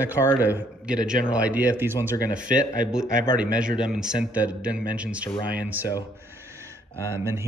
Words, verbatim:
the car to get a general idea if these ones are going to fit. I I've already measured them and sent the dimensions to Ryan. So, um, and he